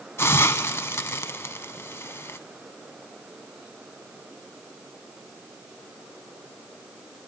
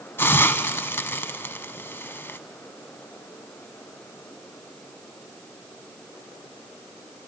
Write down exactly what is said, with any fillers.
(no speech)